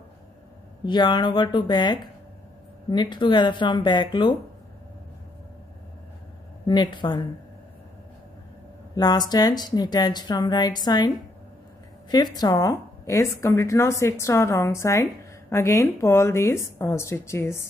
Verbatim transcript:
yarn over to back, knit together from back loop, knit one. Last edge, knit edge from right side. Fifth row is completed. Now sixth row wrong side. Again pull these all stitches.